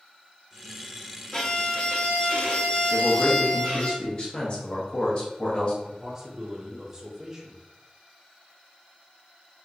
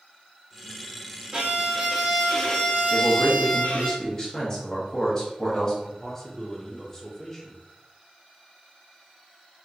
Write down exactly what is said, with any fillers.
It will greatly increase the expense of our courts or else the possibility of salvation.